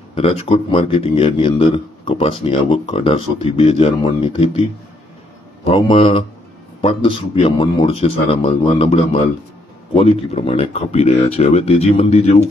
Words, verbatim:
Rajkot marketing યાર્ડની અંદર કપાસની આવક અઢારસો થી બે હજાર મણની થઈ હતી. ભાવમાં પાંચ દસ રૂપિયા મણ મોડ છે. સારા માલમાં નબળા માલ ક્વોલિટી પ્રમાણે ખપી રહ્યા છે. હવે તેજી મંદી જેવું